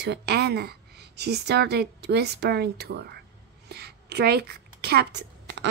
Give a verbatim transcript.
to Anna, she started whispering to her. Drake kept